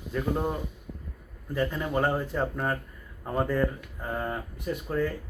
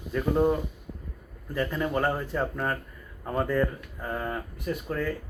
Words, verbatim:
যেগুলো যেখানে বলা হয়েছে আপনার আমাদের বিশেষ করে